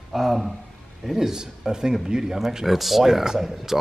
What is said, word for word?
Um, it is a thing of beauty. I'm actually it's, quite yeah, excited. It's